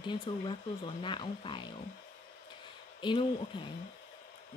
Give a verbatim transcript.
dental records are not on file. Anyone, okay.